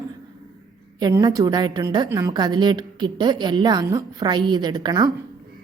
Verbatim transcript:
എണ്ണ ചൂടായിട്ടുണ്ട്. നമുക്കതിലേക്കിട്ട് എല്ലാം ഒന്ന് ഫ്രൈ ചെയ്തെടുക്കണം.